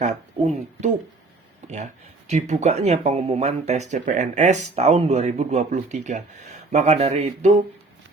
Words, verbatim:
untuk ya dibukanya pengumuman tes C P N S tahun dua ribu dua puluh tiga. Maka dari itu